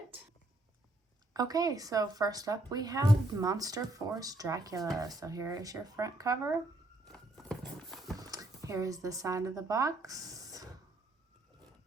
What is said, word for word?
Okay, so first up we have Monster Force Dracula. So here is your front cover. Here is the side of the box.